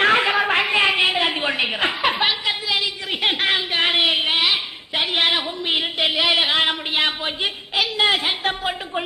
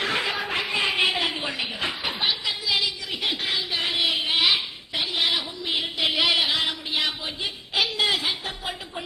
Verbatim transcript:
பக்கத்துல இருக்கிறீங்க நான் காண இல்ல சரியான உண்மை இருட்டு காண முடியாம போச்சு என்ன சத்தம் போட்டு